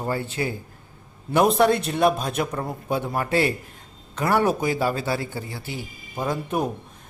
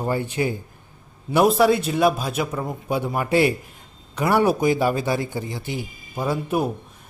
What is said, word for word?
જોવાય છે। નવસારી જિલ્લા ભાજપ પ્રમુખ પદ માટે ઘણા લોકોએ દાવેદારી કરી હતી, પરંતુ